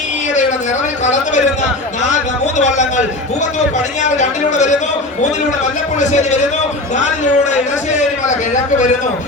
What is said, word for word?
നിറവിൽ കടന്നു വരുന്ന മൂന്ന് വള്ളങ്ങൾ പൂവത്തൂർ പടിഞ്ഞാറ് രണ്ടിലൂടെ വരുന്നു, മൂന്നിലൂടെ വല്ലപ്പുഴശ്ശേരി വരുന്നു, നാലിലൂടെ ഇടശ്ശേരി മല കിഴക്ക് വരുന്നു.